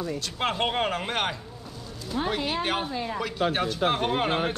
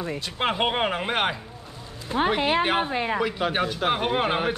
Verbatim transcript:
一百块敢有人要爱？飞机条，飞机条一百块敢有人要？